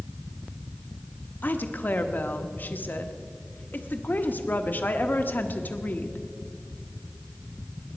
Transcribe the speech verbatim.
"I declare, Belle," she said, "it's the greatest rubbish I ever attempted to read."